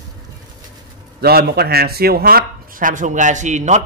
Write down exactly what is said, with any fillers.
Rồi một con hàng siêu hot Samsung Galaxy Note